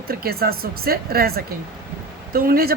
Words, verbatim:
पुत्र के साथ सुख से रह सकें। तो उन्हें जब